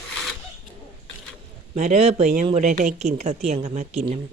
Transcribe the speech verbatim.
มาเด้อเปิดยังบ่ได้ได้กินข้าวเที่ยงก็มากินน้ำ